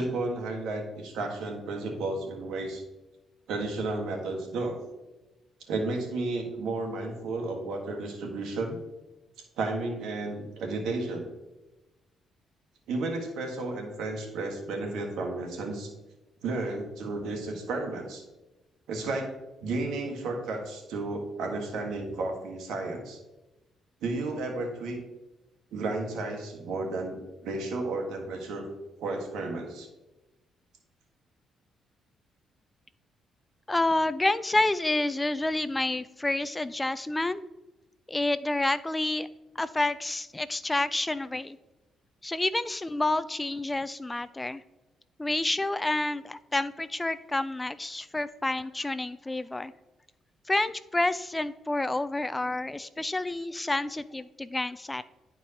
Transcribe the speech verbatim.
Both highlight extraction principles in ways traditional methods don't. It makes me more mindful of water distribution, timing, and agitation. Even espresso and French press benefit from lessons learned through these experiments. It's like gaining shortcuts to understanding coffee science. Do you ever tweak grind size more than ratio or temperature for experiments? Uh, grind size is usually my first adjustment. It directly affects extraction rate. So even small changes matter. Ratio and temperature come next for fine tuning flavor. French press and pour over are especially sensitive to grind size.